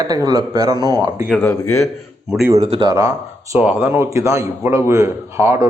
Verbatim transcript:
கேட்டகரியில் பெறணும் அப்படிங்கிறதுக்கு முடிவு எடுத்துட்டாராம். ஸோ அதை நோக்கி தான் இவ்வளவு ஹார்ட்